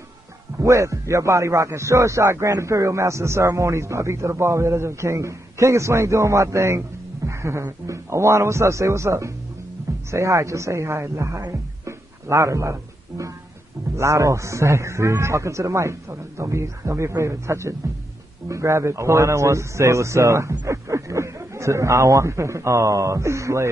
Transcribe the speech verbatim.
with your body rocking Sure Shot Grand Imperial Master of Ceremonies by Victor the Barber, Legend King. King of Swing doing my thing. Awana, what's up? Say what's up. Say hi. Just say hi. Hi. Louder, louder. Louder. So sexy. Talking to the mic. Don't, don't be don't be afraid to touch it. Grab it. Awana wants to say what's up. to, I want. Oh, slave.